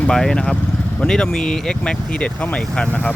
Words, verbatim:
ไบค์นะครับวันนี้เรามี X Max ทีเด็ดเข้าใหม่อีกคันนะครับ